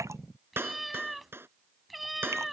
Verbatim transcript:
(no speech)